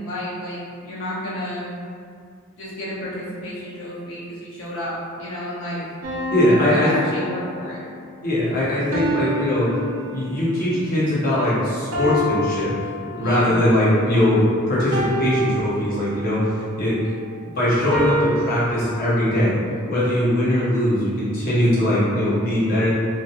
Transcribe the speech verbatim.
Like, like you're not gonna just get a participation trophy because you showed up, you know, like Yeah, you I I actually work for it. Yeah, I I think, like, you know, y you teach kids about, like, sportsmanship rather than, like, you know, participation trophies, like, you know, it by showing up to practice every day, whether you win or lose, you continue to, like, you know, be better